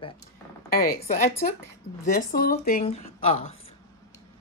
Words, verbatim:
All right, so I took this little thing off.